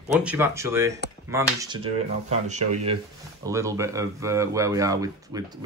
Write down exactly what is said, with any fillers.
Once you've actually managed to do it, and I'll kind of show you a little bit of uh, where we are with, with, with